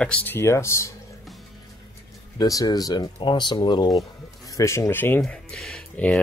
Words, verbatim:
X T S. This is an awesome little fishing machine, and